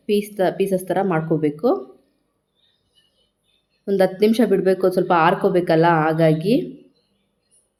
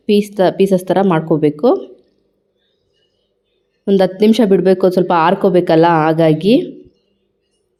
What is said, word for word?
Piece ತ pieces ಥರ ಮಾಡ್ಕೋಬೇಕು. ಒಂದು ಹತ್ತು ನಿಮಿಷ ಬಿಡಬೇಕು, ಸ್ವಲ್ಪ ಆರ್ಕೋಬೇಕಲ್ಲ, ಹಾಗಾಗಿ